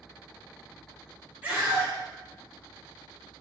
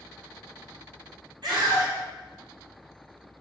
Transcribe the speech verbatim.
(no speech)